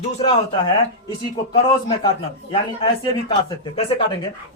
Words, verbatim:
दूसरा होता है इसी को क्रॉस में काटना, यानी ऐसे भी काट सकते हैं। कैसे काटेंगे?